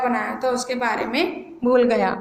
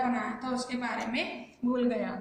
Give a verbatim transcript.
बनाया था उसके बारे में भूल गया।